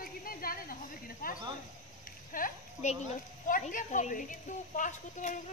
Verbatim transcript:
দেখলো পাস করতে পারবে